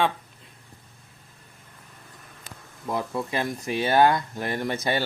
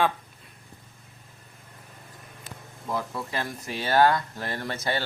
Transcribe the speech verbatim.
บอร์ดโปรแกรมเสียเลยไม่ใช้